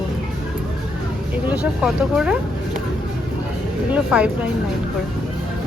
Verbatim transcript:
এগুলো সব কত করে? এগুলো ফাইভ নাইন নাইন করে।